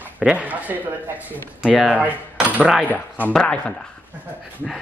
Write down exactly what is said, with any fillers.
Wat ja? Hartstikke accent. Ja, braaidag. Van braai vandaag.